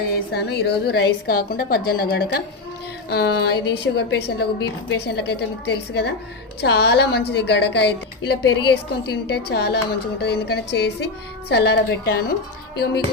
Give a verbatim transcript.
చేశాను. ఈరోజు రైస్ కాకుండా పజ్జొన్న గడక. ఇది షుగర్ పేషెంట్లకు, బీపీ పేషెంట్లకు అయితే మీకు తెలుసు కదా, చాలా మంచిది గడక అయితే. ఇలా పెరిగి వేసుకొని తింటే చాలా మంచిగా ఉంటుంది. ఎందుకంటే చేసి చల్లార పెట్టాను. ఇక మీకు